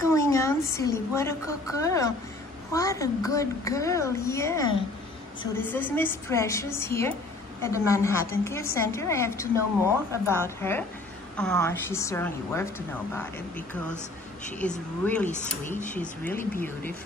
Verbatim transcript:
going on, silly? What a good girl. What a good girl, yeah. So this is Miss Precious here at the Manhattan Care Center. I have to know more about her. Uh, she's certainly worth to know about it because she is really sweet. She's really beautiful.